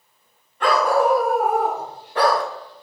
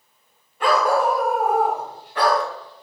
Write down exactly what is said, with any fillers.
(no speech)